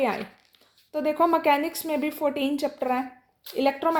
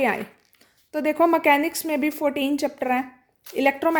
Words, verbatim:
आए। तो देखो मैकेनिक्स में भी फोर्टीन चैप्टर हैं, इलेक्ट्रोमैग्नेटिक